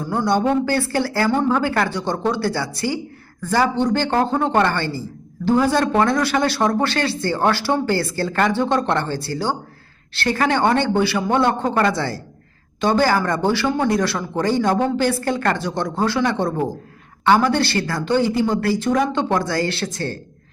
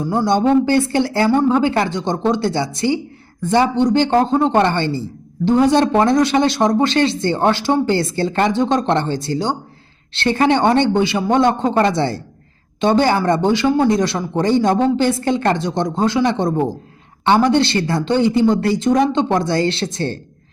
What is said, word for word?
জন্য নবম pay scale এমনভাবে কার্যকর করতে যাচ্ছি যা পূর্বে কখনো করা হয়নি। দু হাজার পনেরো সালে সর্বশেষ যে অষ্টম পে স্কেল কার্যকর করা হয়েছিল সেখানে অনেক বৈষম্য লক্ষ্য করা যায়। তবে আমরা বৈষম্য নিরসন করেই নবম পে স্কেল কার্যকর ঘোষণা করব। আমাদের সিদ্ধান্ত ইতিমধ্যেই চূড়ান্ত পর্যায়ে এসেছে।